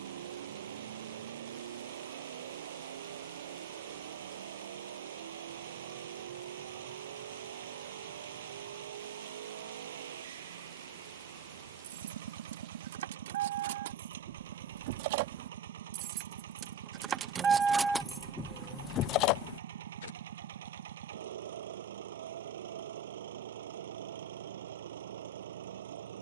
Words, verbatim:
(no speech)